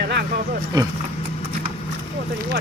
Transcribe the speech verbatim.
ล่างเข้าเพิ่มโอ้ตัวนี้ว่า